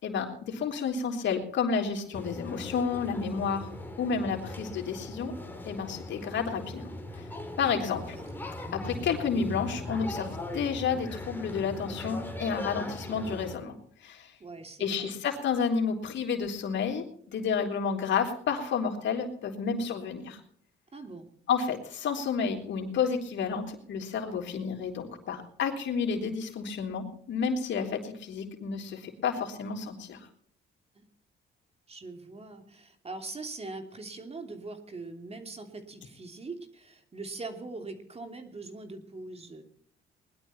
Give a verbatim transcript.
Eh ben, des fonctions essentielles comme la gestion des émotions, la mémoire ou même la prise de décision, eh ben, se dégradent rapidement. Par exemple, après quelques nuits blanches, on observe déjà des troubles de l'attention et un ralentissement du raisonnement. Ouais, c'est Et chez clair. certains animaux privés de sommeil, des dérèglements graves, parfois mortels, peuvent même survenir. Ah bon? En fait, sans sommeil ou une pause équivalente, le cerveau finirait donc par accumuler des dysfonctionnements, même si la fatigue physique ne se fait pas forcément sentir. Je vois. Alors ça, c'est impressionnant de voir que même sans fatigue physique, le cerveau aurait quand même besoin de pause.